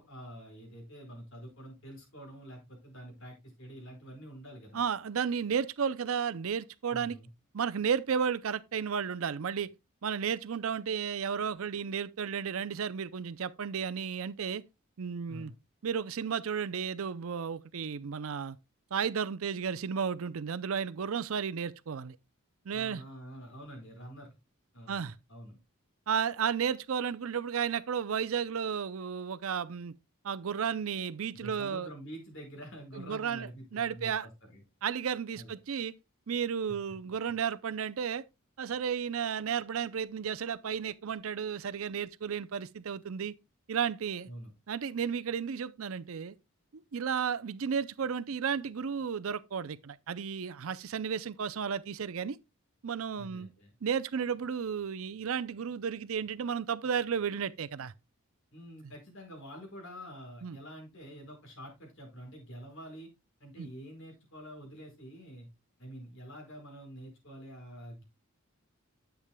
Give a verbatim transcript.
ఆహ్, ఏదైతే మనం చదువుకోవడం, తెలుసుకోవడం లేకపోతే దాన్ని ప్రాక్టీస్ చేయడం ఇలాంటివన్నీ ఉండాలి గదా! ఆ! దాన్ని నేర్చుకోవాలి కదా! నేర్చుకోవడానికి హ్మ్. మనకు నేర్పేవాళ్ళు కరెక్ట్ అయిన వాళ్ళుండాలి. మళ్ళీ మనం నేర్చుకుంటా ఉంటే ఎవరో ఒకళ్ళు ఈయన నేర్పుతాడులెండి రండి సార్ మీరు కొంచెం చెప్పండి అని అంటే హ్మ్. హ్మ్. మీరొక సినిమా చూడండి. ఏదో బ ఒకటి మన 'సాయి ధరమ్ తేజ్' గారి సినిమా ఒకటుంటుంది. అందులో ఆయన గుర్రం స్వారీ నేర్చుకోవాలి. ఆ! నే ఆ! ఆ! అవునండి. రన్నర్. ఆ! ఆ! అవును. ఆహ్, ఆ నేర్చుకోవాలనుకునేటప్పటికి ఆయనెక్కడో వైజాగ్‌లో ఒక హ్మ్, ఆ గుర్రాన్ని అదే బీచ్‌లో సముద్రం బీచ్ దగ్గర గుర్రాన్ని గుర్రాన్ని నడిపించాలని నడిపి ఆహ్, జెప్పేస్తారు. అలీగారిని అదే. తీసుకొచ్చి, "మీరు గుర్రం నేర్పండి" అంటే, ఆ! సరే ఈయన నేర్పడానికి ప్రయత్నం చేస్తాడు. ఆ పైన ఎక్కమంటాడు. సరిగ్గా నేర్చుకోలేని పరిస్థితి అవుతుంది. ఇలాంటి అవును. అంటే నేను ఇక్కడ ఎందుకు చెప్తున్నానంటే, ఇలా విద్య నేర్చుకోవడం అంటే ఇలాంటి గురువు దొరకకూడదిక్కడ. అది హాస్య సన్నివేశం కోసం అలా తీశారు గానీ, మనం అదే. అదే. నేర్చుకునేటప్పుడు ఇ ఇలాంటి గురువు దొరికితే ఏంటంటే, మనం తప్పు దారిలో వెళ్ళినట్టే కదా! హ్మ్. ఖచ్చితంగా. వాళ్ళు కూడా హ్మ్. ఎలా అంటే ఏదో ఒక షార్ట్‌కట్ చెప్పడం. అంటే గెలవాలి అంటే హ్మ్. ఏం నేర్చుకోవాలో వదిలేసి ఐ మీన్ ఎలాగా మనం నేర్చుకోవాలి ఆహ్,